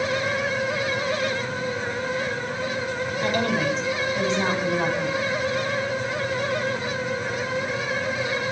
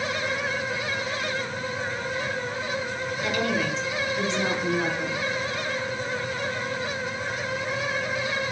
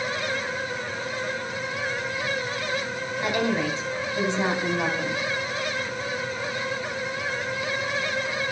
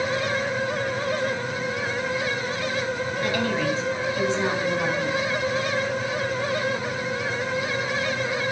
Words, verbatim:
At any rate, it was not very welcome.